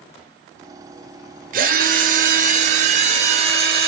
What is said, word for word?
(no speech)